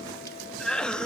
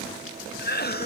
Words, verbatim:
(no speech)